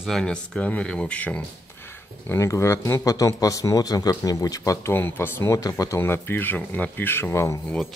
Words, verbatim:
занят с камерой, в общем. Они говорят, ну потом посмотрим как-нибудь, потом посмотрим, потом напишем, напишем вам. Вот.